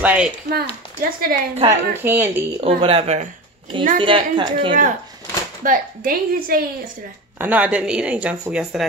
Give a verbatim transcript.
like Ma, yesterday, cotton Mama, candy or Ma, whatever. Can you see that? Cotton candy. But didn't you say yesterday? I know I didn't eat any junk food yesterday.